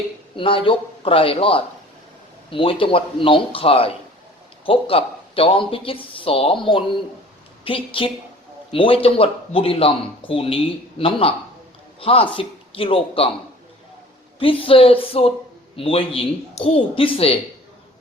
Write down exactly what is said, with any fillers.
นายกไกรลาภมวยจังหวัดหนองคายพบกับจอมพิชิตสอมนพิชิตมวยจังหวัดบุรีรัมย์คู่นี้น้ำหนักห้าสิบกิโลกรัมพิเศษสุดมวยหญิงคู่พิเศษ